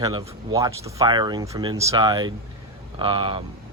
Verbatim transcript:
kind of watch the firing from inside. Um,